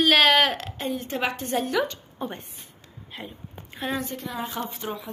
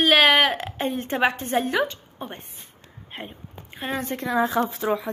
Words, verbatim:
تبع التزلج وبس. حلو، خلينا نسكر، انا اخاف تروح.